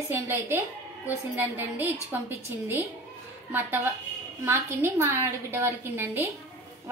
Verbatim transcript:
సేమ్లో అయితే కూసిందంటండి, ఇచ్చి పంపించింది. మా అత్త మాకిన్ని మా ఆడబిడ్డ వాళ్ళకి అండి.